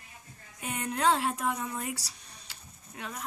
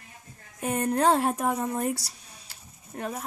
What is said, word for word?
And another hot dog on legs. Another